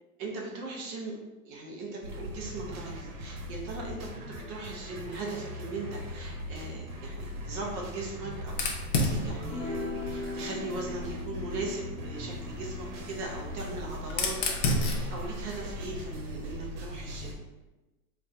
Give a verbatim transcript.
أنت بتروح الgym يعني أنت بتقول جسمك ضعيف، يا ترى أنت كنت بتروح الgym هدفك إن أنت آآ يعني تضبّط جسمك أو يعني تخلّي وزنك يكون مناسب لشكل جسمك وكده أو تعمل عضلات أو ليك هدف إيه في ال إنك تروح الgym؟